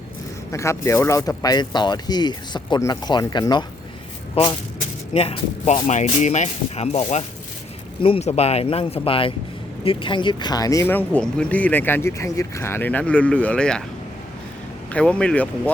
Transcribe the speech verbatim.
นะครับเดี๋ยวเราจะไปต่อที่สกลนครกันเนาะก็เนี่ยเบาะใหม่ดีไหมถามบอกว่านุ่มสบายนั่งสบายยืดแข้งยืดขานี่ไม่ต้องห่วงพื้นที่ในการยืดแข้งยืดขาเลยนะเหลือๆเลยอ่ะใครว่าไม่เหลือผมว่า